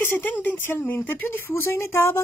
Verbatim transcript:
è tendenzialmente più diffuso in età avanzata.